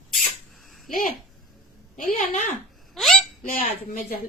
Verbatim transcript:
ले नहीं ले ना ले आज मैं